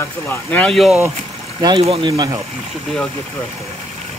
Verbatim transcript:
That's a lot. Now you're, now you're wanting my help. You should be able to get the rest of it.